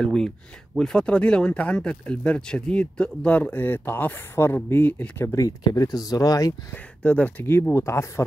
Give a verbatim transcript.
حلوين. والفترة دي لو انت عندك البرد شديد تقدر تعفر بالكبريت، كبريت الزراعي تقدر تجيبه وتعفر